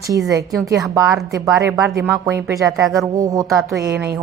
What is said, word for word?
चीज़ है, क्योंकि बार बार बार दिमाग वहीं पे जाता है, अगर वो होता तो ये नहीं हो